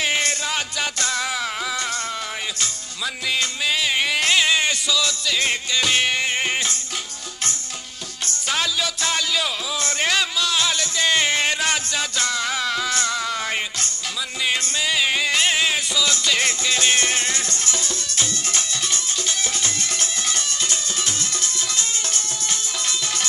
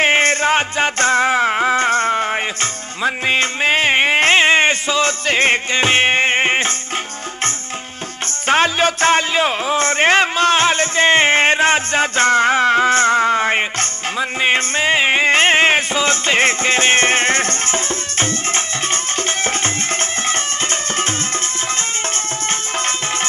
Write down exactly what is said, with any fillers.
राजा जाए मन में सोचे करे चालो चालो रे माल दे राजा जाए मन में सोचे करे